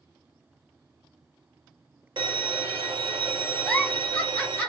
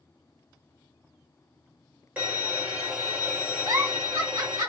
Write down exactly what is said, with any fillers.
(no speech)